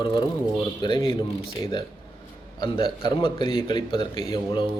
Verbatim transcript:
ஒவ்வொருவரும் ஒவ்வொரு பிறவியிலும் செய்த அந்த கர்மக்கரியை கழிப்பதற்கு எவ்வளவு